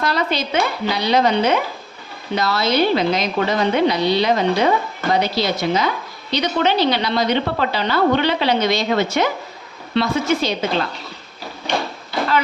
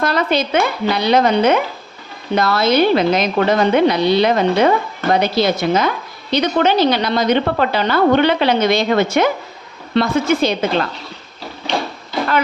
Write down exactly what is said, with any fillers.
மசாலா சேர்த்து நல்லா வந்து இந்த ஆயில் வெங்காயம் கூட வந்து நல்லா வந்து வதக்கியாச்சுங்க. இது கூட நீங்கள் நம்ம விருப்பப்பட்டோன்னா உருளைக்கிழங்கு வேக வச்சு மசிச்சு சேர்த்துக்கலாம்.